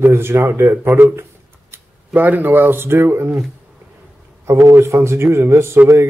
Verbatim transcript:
there's an outdated product, but I didn't know what else to do, and I've always fancied using this, so there you go.